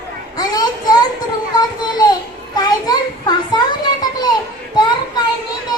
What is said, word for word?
अनेक जण तुरुंगात गेले, काही जण फासावर लटकले, तर काही